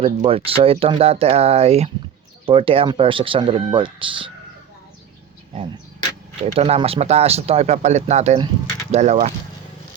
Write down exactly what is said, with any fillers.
six hundred volts. So itong dati ay forty amperes, six hundred volts. Ayan. So ito na, mas mataas na itong ipapalit natin, dalawa.